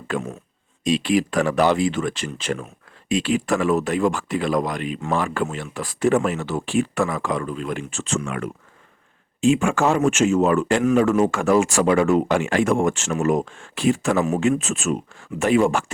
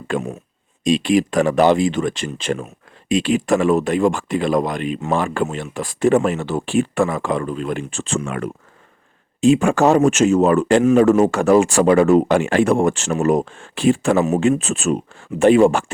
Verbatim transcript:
మార్గము. ఈ కీర్తన దావీదు రచించెను. ఈ కీర్తనలో దైవభక్తి గల వారి మార్గము ఎంత స్థిరమైనదో కీర్తనాకారుడు వివరించుచున్నాడు. ఈ ప్రకారము చెయ్యువాడు ఎన్నడును కదల్చబడడు అని ఐదవ వచనములో కీర్తన ముగించుచు దైవభక్తి